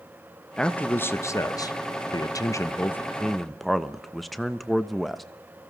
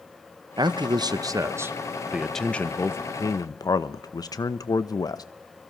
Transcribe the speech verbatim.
After this success, the attention both of king and parliament was turned towards the west.